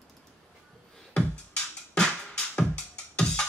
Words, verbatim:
(no speech)